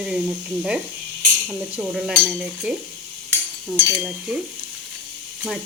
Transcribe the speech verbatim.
കഴിഞ്ഞിട്ടുണ്ട്. നല്ല ചൂടുള്ള എണ്ണയിലേക്ക് നമുക്ക് ഇളക്കി